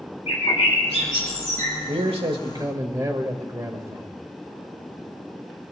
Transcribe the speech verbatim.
Beers has become enamored of the gramophone.